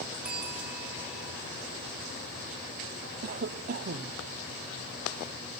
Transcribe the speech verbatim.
(no speech)